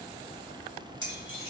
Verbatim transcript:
(no speech)